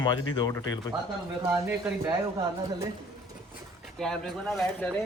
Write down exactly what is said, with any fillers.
ਮੱਝ ਦੀ ਦੋ ਡਿਟੇਲ ਭਾਈ ਆ ਤੁਹਾਨੂੰ ਮੈਂ ਖਾਣੇ ਕਰੀ ਬੈਗ ਖਾਣਾ ਥੱਲੇ ਕੈਮਰੇ ਕੋ ਨਾ ਬੈਠ ਡਰੇ